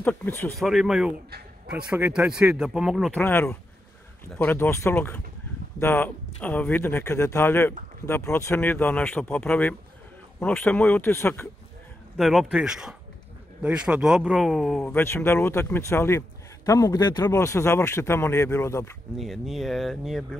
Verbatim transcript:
Utakmice u stvari imaju pre svega i taj cilj da pomognu treneru, pored ostalog, da vide neke detalje, da proceni, da nešto popravi. Ono što je moj utisak, da je lopta išla. Da je išla dobro u većem delu utakmice, ali tamo gde je trebalo se završiti, tamo nije bilo dobro. Nije, nije, nije bilo.